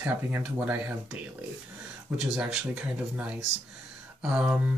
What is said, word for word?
tapping into what I have daily, which is actually kind of nice. Um,